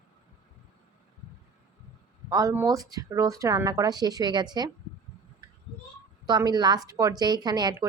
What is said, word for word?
Almost roast রান্না করা শেষ হয়ে গেছে। তো আমি লাস্ট পর্যায়ে এখানে অ্যাড